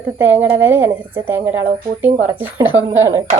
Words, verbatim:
തേങ്ങയുടെ വില അനുസരിച്ച് തേങ്ങയുടെ അളവ് കൂട്ടിയും കുറച്ചും ഇടാവുന്നതാണ് കേട്ടോ.